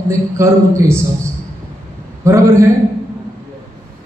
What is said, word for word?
अपने कर्म के हिसाब से। बराबर है।